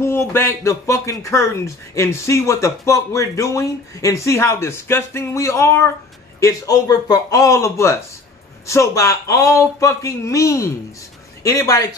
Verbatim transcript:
pull back the fucking curtains and see what the fuck we're doing and see how disgusting we are, it's over for all of us. So by all fucking means, anybody